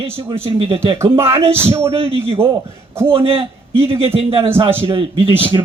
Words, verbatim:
예수 그리스도를 믿을 때 그 많은 세월을 이기고 구원에 이르게 된다는 사실을 믿으시길